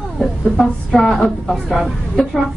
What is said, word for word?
The, the bus driver, oh, the bus driver, the truck